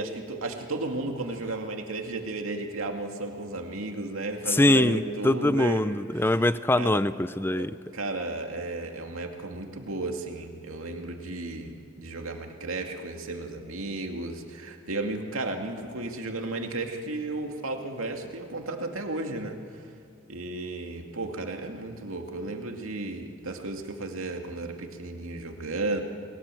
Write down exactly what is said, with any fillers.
Acho que, acho que todo mundo, quando jogava Minecraft, já teve a ideia de criar uma mansão com os amigos, né? Fazer um Sim, todo youtuber. mundo. É um evento canônico isso daí, cara. Cara, é, é uma época muito boa, assim. Eu lembro de, de jogar Minecraft, conhecer meus amigos. Tem amigo, cara, amigo que eu conheci jogando Minecraft que eu falo conversa e tenho contato até hoje, né? E, pô, cara, é muito louco. Eu lembro de, das coisas que eu fazia quando eu era pequenininho jogando.